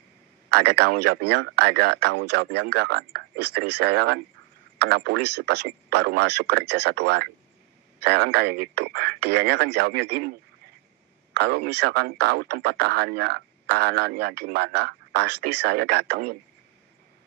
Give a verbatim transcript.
ada tanggung jawabnya, ada tanggung jawabnya enggak kan? Istri saya kan kena polisi pas baru masuk kerja satu hari. Saya kan tanya gitu, dianya kan jawabnya gini, kalau misalkan tahu tempat tahannya, tahanannya di mana, pasti saya datengin.